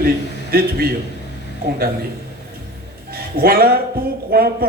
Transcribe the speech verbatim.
les détruire, condamner. Voilà pourquoi